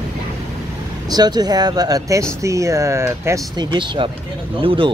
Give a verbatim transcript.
So to have a, a tasty, uh, tasty dish of noodle